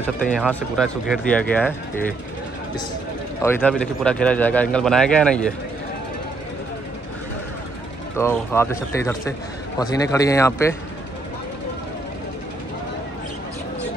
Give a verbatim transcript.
सकते हैं यहाँ से पूरा इसको घेर दिया गया है ये इस, और इधर भी देखिए पूरा घेरा जाएगा, एंगल बनाया गया है ना ये। तो आप देख सकते हैं इधर से मशीनें खड़ी हैं यहाँ पे।